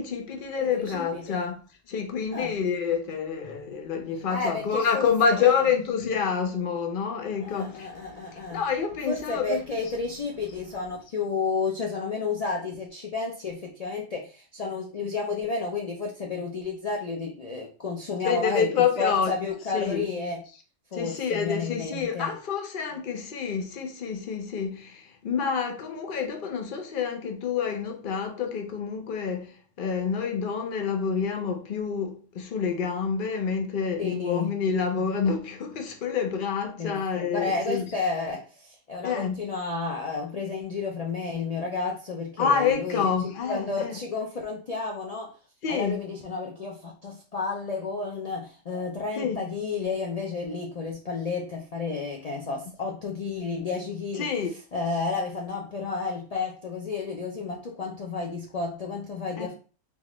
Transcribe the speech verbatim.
Incipiti delle braccia, sì, quindi eh. eh, li faccio eh, ancora con maggiore entusiasmo, no? Ecco. Eh, eh, no, io pensavo forse perché che... i tricipiti sono più, cioè sono meno usati, se ci pensi effettivamente sono, li usiamo di meno, quindi forse per utilizzarli eh, consumiamo magari più forza, più calorie. Sì, sì, sì, sì, sì, ah, forse anche sì, sì, sì, sì, sì, ma comunque dopo non so se anche tu hai notato che comunque eh, noi donne lavoriamo più sulle gambe, mentre gli Sì, uomini lavorano più sulle braccia. sì. E, Pare- sì. Questa è è una Eh. continua eh, presa in giro fra me e il mio ragazzo, Ah, perché lui ecco, ci- quando eh, ci confrontiamo, no? Allora lui sì, mi dice no, perché io ho fatto spalle con eh, trenta sì, chili e io invece lì con le spallette a fare, che ne so, otto chili, dieci chili. sì, Eh, lei mi fa no, però è il petto così. E io gli dico sì, ma tu quanto fai di squat? Quanto fai di eh,